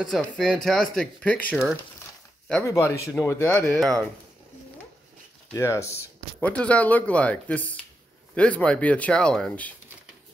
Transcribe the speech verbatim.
That's a fantastic picture. Everybody should know what that is. Yes. What does that look like? This, this might be a challenge.